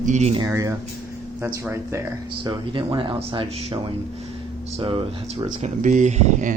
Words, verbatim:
eating area that's right there. So he didn't want it outside showing, so that's where it's going to be. And